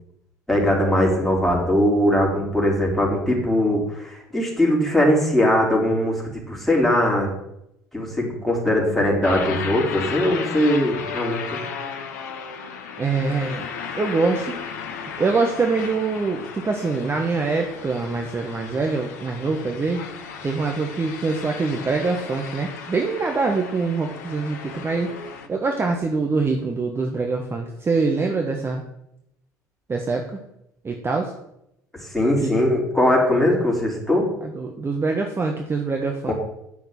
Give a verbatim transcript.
pegada mais inovadora, algum, por exemplo, algum tipo de estilo diferenciado, alguma música tipo, sei lá, que você considera diferente da dos outros, assim, ou você realmente. É, eu gosto. Eu gosto também do. Tipo assim, na minha época, mais velho, mais velho, mais novo, quer dizer, teve uma época que começou aquele brega funk, né? Bem nada a ver com o rock dos anos oitenta, mas eu gostava assim do, do ritmo do, dos brega funk. Você lembra dessa, dessa época? E tal? Sim, sim. Qual época mesmo que você citou? Do, dos brega funk, tem os brega funk.